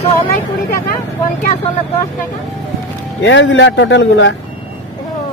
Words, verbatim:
কুড়ি টাকা, পঞ্চাশ হলে দশ টাকা। এগুলা টোটাল গুলা